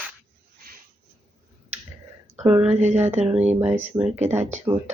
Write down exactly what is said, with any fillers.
그러나 제자들은 이 말씀을 깨닫지 못하고